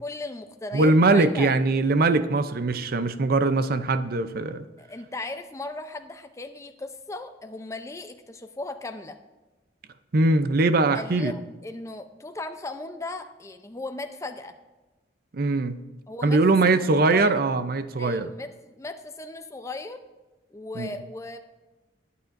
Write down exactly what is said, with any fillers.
كل المقتنيات والملك بتاعتها. يعني لملك مصري، مش مش مجرد مثلا حد في. انت عارف مرة حد حكى لي قصة هم ليه اكتشفوها كاملة؟ امم ليه بقى؟ احكي لي. قال انه توت عنخ امون ده يعني هو مات فجأة. امم هو كان مات بيقولوا في ميت سن صغير، صغير. اه ميت ايوه، صغير. مات مات في سن صغير و... مم. و...